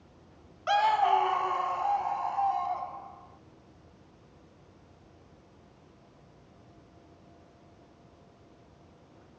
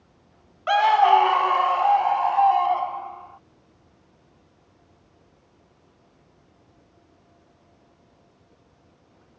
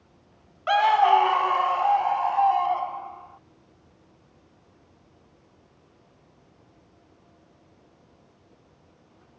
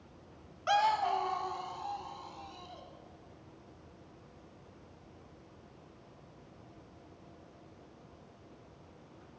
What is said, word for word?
(no speech)